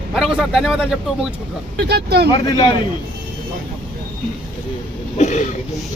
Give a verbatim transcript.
మరొకసారి ధన్యవాదాలు చెప్తూ ముగించుకుంటున్నాను.